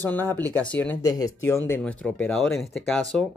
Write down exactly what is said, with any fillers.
son las aplicaciones de gestión de nuestro operador. En este caso